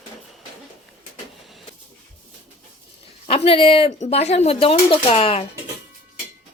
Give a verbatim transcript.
আপনার বাসার মধ্যে অন্ধকার।